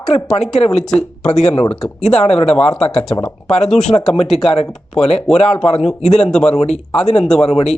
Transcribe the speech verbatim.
ഠാക്കറെ പണിക്കരെ വിളിച്ച് പ്രതികരണം എടുക്കും. ഇതാണ് ഇവരുടെ വാർത്താ കച്ചവടം. പരദൂഷണ കമ്മിറ്റിക്കാരെ പോലെ ഒരാൾ പറഞ്ഞു ഇതിനെന്ത് മറുപടി, അതിനെന്ത് മറുപടി,